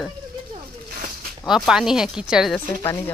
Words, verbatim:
वहाँ पानी है, कीचड़ जैसे पानी।